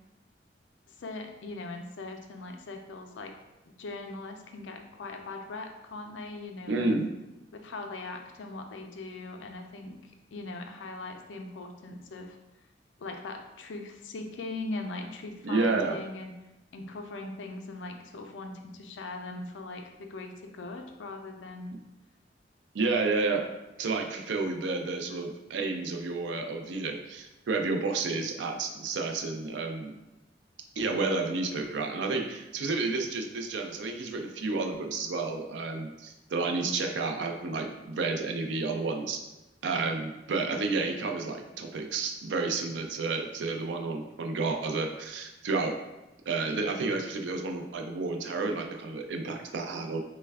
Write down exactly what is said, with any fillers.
so, you know, in certain like circles, like journalists can get quite a bad rep, can't they? You know, with Mm. with how they act and what they do, and I think, you know, it highlights the importance of like that truth seeking and like truth Yeah. finding and and covering things and like sort of wanting to share them for like the greater good rather than Yeah, yeah, yeah. To like fulfill the the sort of aims of your uh, of you know whoever your boss is at certain um, yeah wherever the newspaper at. And I think specifically this just this journalist, I think he's written a few other books as well um, that I need to check out. I haven't like read any of the other ones, um, but I think yeah he covers like topics very similar to to the one on on Gaza throughout. Uh, I think specifically there was one like the war on terror and like the kind of impact that had on